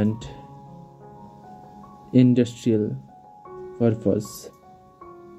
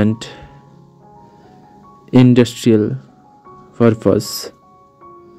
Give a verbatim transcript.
and industrial purpose.